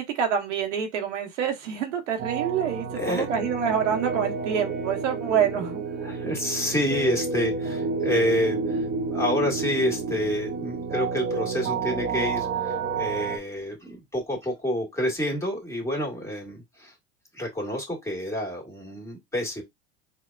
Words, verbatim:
Crítica también, dijiste, comencé siendo terrible y supongo que has ido mejorando con el tiempo, eso es bueno. Eh, sí, este, eh, ahora sí, este, mm, creo que el proceso tiene que ir, eh, poco a poco creciendo y bueno, em, reconozco que era un pésimo